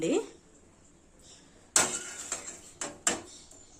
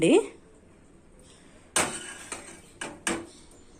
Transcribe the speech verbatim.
అండి